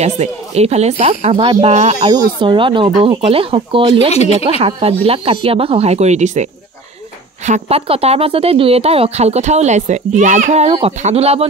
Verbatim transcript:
আছে এইফালে চাওক আমাৰ বা আৰু ওচৰৰ নবৌসকলে সকলোৱে ধুনীয়াকৈ শাক পাতবিলাক কাটি আমাক সহায় কৰি দিছে শাক পাত কটাৰ মাজতে দুই এটা ৰখাল কথা ওলাইছে বিয়া ঘৰ আৰু কথা নোলাব